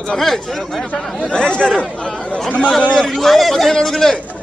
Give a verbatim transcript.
మహేష్ గారు పదిహేను అడుగులే